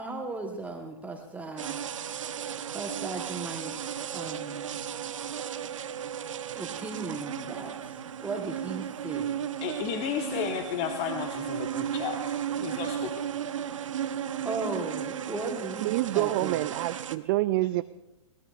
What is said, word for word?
How was um, Pastor Pastor Ajiman's um, opinion on that? What did he say? He, he didn't say anything. I find out in the group chat. He's not spoken. Oh, what did he Please go home and ask to join you.